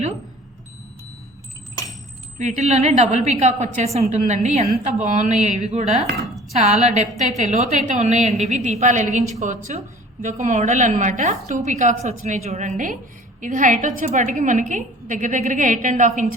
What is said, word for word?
వీటిల్లోనే double peacock వచ్చేసి ఉంటుందండి. ఎంత బాగున్నాయి ఇవి కూడా, చాలా డెప్త్ అయితే లోతు అయితే ఉన్నాయండి. ఇవి దీపాలు వెలిగించుకోవచ్చు. ఇదొక మోడల్ అనమాట. టూ పీకాక్స్ వచ్చినాయి చూడండి. ఇది హైట్ వచ్చేపాటికి మనకి దగ్గర దగ్గరగా ఎయిట్ అండ్ హాఫ్ ఇంచ్